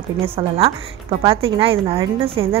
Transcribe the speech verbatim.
அப்படினே சொல்லலாம். இப்போ பார்த்தீங்கன்னா இது ரெண்டும் சேர்ந்து